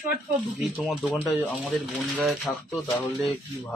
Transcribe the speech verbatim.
তোমার দোকানটা আমাদের বনগাঁয়ে থাকতো তাহলে কি